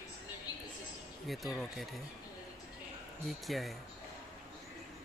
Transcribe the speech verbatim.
ये तो रॉकेट है। ये क्या है?